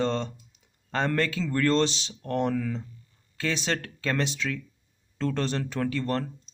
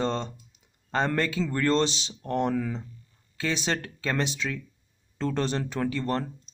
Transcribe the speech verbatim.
uh, I am making videos on K CET Chemistry two thousand twenty-one